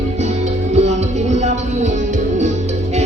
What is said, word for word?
เมืองกินน้ำ